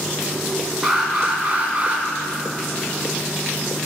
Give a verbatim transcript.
(no speech)